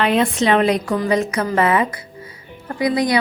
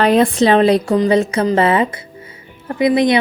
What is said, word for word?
Hi അസ്സലാമു അലൈക്കും, welcome back. അപ്പോൾ ഇന്ന് ഞാൻ